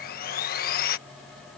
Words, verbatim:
(no speech)